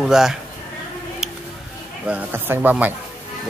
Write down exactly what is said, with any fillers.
ra và cặp xanh ba mảnh